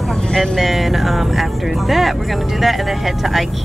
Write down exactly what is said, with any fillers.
And then um, after that, we're gonna do that and then head to IKEA.